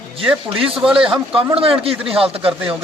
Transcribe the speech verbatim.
ये पुलिस वाले हम कॉमन मैन की इतनी हालत करते होंगे।